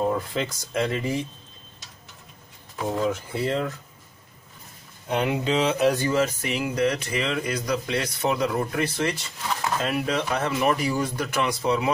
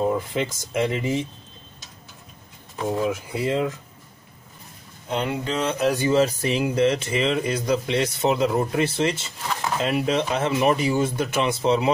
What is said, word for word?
our fixed L E D over here. And uh, as you are seeing that here is the place for the rotary switch, and uh, I have not used the transformer